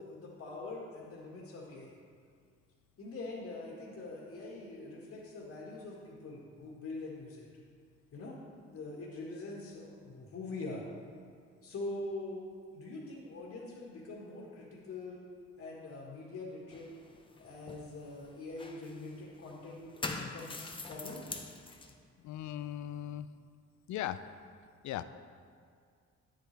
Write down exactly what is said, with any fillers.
the power and the limits of A I. In the end, uh, I think uh, A I reflects the values of people who build and use it. You know, the, it represents who we are. So, do you think audience will become more critical and uh, media literate as uh, A I-generated content becomes common? Mm, yeah, yeah.